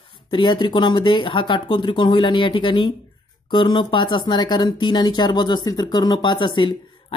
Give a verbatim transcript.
तर या त्रिकोणामध्ये हा काटकोन त्रिकोण होईल आणि या ठिकाणी कर्ण पाच असणार आहे, कारण तीन आणि चार बाजू असतील तर कर्ण पाच असेल.